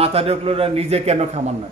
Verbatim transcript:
মাথা ঢুকলো না, নিজে কেন খামান না?